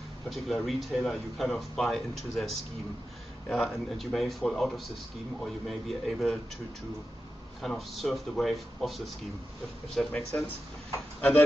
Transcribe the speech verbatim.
particular retailer, you kind of buy into their scheme. Yeah, and, and you may fall out of the scheme, or you may be able to, to kind of surf the wave of the scheme, if, if that makes sense. And then